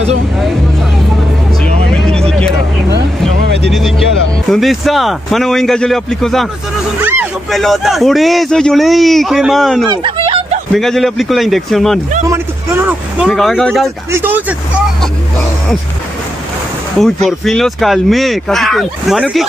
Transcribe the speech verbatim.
Eso. Si yo no me metí ni siquiera. ¿Eh? Yo no me metí ni siquiera. ¿Dónde está? Mano, venga, yo le aplico esa. No, eso no son dulces, son pelotas. Por eso yo le dije, ay, mano. No, venga, yo le aplico la inyección, mano. No, manito, no, no, no. no venga, no, venga, venga. Dulces, necesito dulces. Uy, por fin los calmé. Casi que. Mano, ¿qué?